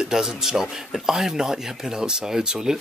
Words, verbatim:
it doesn't snow. And I have not yet been outside, so let